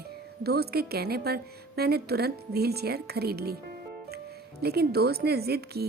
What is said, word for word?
दोस्त के कहने पर मैंने तुरंत व्हीलचेयर खरीद ली, लेकिन दोस्त ने जिद की